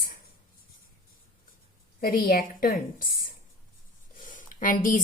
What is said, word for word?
reactants, and these